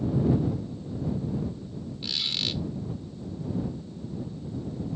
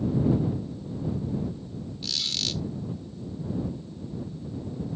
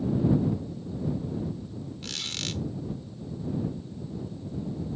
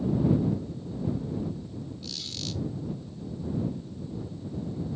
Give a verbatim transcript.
(no speech)